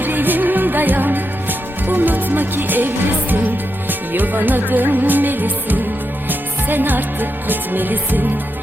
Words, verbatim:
Yüreğim dayan, unutma ki evlisin, yuvana dönmelisin. Sen artık gitmelisin.